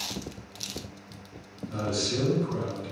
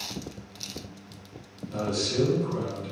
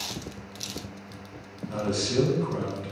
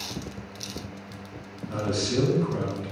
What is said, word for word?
Not a ceiling crowd.